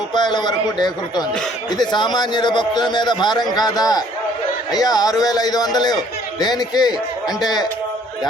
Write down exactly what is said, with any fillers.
రూపాయల వరకు ఢేకురుతోంది. ఇది సామాన్యుల భక్తుల మీద భారం కాదా? అయ్యా ఆరు వేల ఐదు వందలు దేనికి అంటే